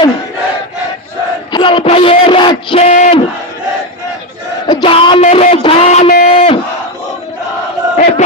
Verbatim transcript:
হেলাল ভাইয়ের অ্যাকশন, জালে রে জালে।